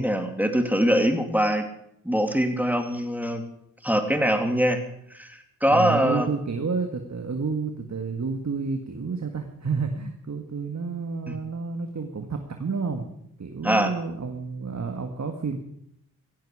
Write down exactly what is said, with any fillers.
nào để tôi thử gợi ý một vài bộ phim coi ông ờ, hợp cái nào không nha. Có Ờ, gu tôi ờ, kiểu từ từ gu từ từ gu tôi kiểu sao ta? Gu tôi nó nó nói chung cũng thập cẩm đúng không? Kiểu à ông ờ, ông có phim